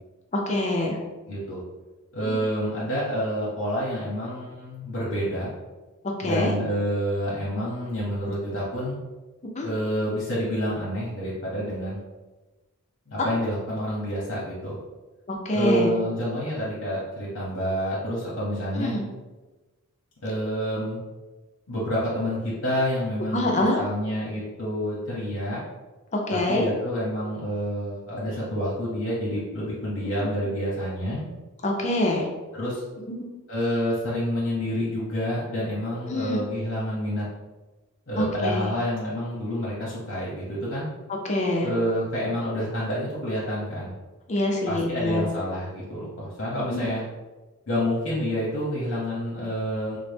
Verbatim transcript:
Oke. Gitu. Mmm, ada, eee, pola yang emang berbeda Oke. dan, eee, emang yang menurut kita pun, Mhm. eee, bisa dibilang aneh daripada dengan apa Oh. yang dilakukan orang biasa gitu. Oke. Eee, contohnya tadi kayak cerita Mbak, terus atau misalnya Mmm. mmm, beberapa teman kita yang memang Heeh heeh. misalnya itu ceria, tapi Oke. jatuh emang, eee, ada satu waktu dia jadi lebih pendiam dari biasanya. Oke. Terus, Mhm. eee, sering menyendiri juga dan emang, eee, Mmm. kehilangan minat, eee, pada Oke. hal-hal yang memang dulu mereka sukai gitu. Itu kan, Oke. eee, kayak emang udah tandanya tuh kelihatan kan, Iya sih, pasti ada bener. yang salah gitu loh. Soalnya kalau Mhm. misalnya nggak mungkin dia itu kehilangan, eee